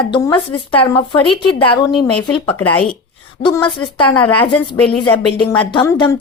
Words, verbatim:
ડુમ્મસ વિસ્તારમાં ફરીથી દારૂની મહેફિલ પકડાઈ. ડુમ્મસ વિસ્તારના રાજન્સ બેલીઝા બિલ્ડિંગમાં ધમધમ